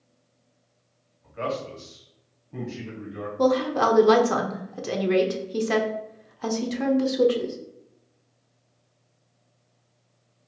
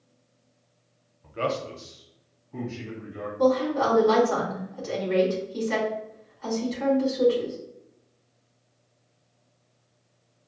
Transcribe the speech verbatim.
"We'll have all the lights on, at any rate," he said, as he turned the switches.